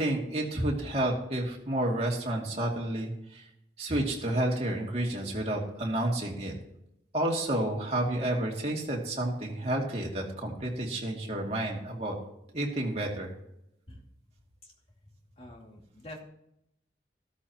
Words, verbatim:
think it would help if more restaurants subtly switch to healthier ingredients without announcing it. Also, have you ever tasted something healthy that completely changed your mind about eating better? Um,